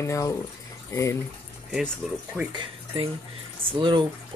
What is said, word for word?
out, and here's a little quick thing. It's a little